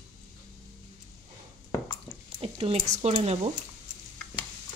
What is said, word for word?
একটু মিক্স করে নেব